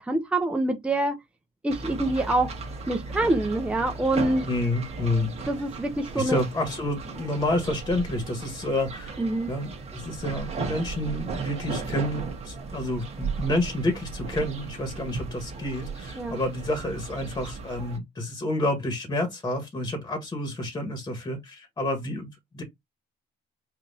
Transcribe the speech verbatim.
handhabe und mit der ich irgendwie auch nicht kann, ja? Und Mhm, mhm. das ist wirklich so Ist 'ne ja absolut normal verständlich. Das ist, äh Mhm. ja, das ist ja Menschen wirklich kennen also Menschen wirklich zu kennen. Ich weiß gar nicht, ob das geht, Ja. aber die Sache ist einfach, ähm, das ist unglaublich schmerzhaft und ich habe absolutes Verständnis dafür. Aber wie d